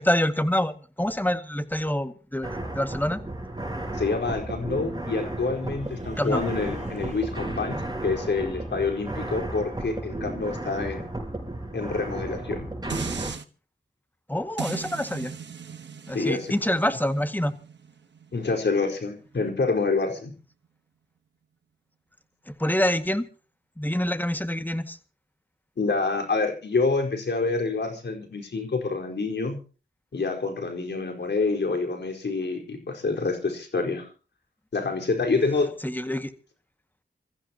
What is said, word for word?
estadio del Camp Nou. ¿Cómo se llama el estadio de, de Barcelona? Se llama el Camp Nou y actualmente están Camp jugando en el, en el Lluís Companys, que es el estadio olímpico, porque el Camp Nou está en, en remodelación. Oh, eso no lo sabía. Así, sí, hincha del Barça, me imagino. Hincha del Barça, el perro del Barça. ¿Polera de quién? ¿De quién es la camiseta que tienes? La, a ver, yo empecé a ver el Barça en dos mil cinco por Ronaldinho, y ya con Ronaldinho me enamoré, y luego llegó Messi, y pues el resto es historia. La camiseta, yo tengo... Sí, yo creo que...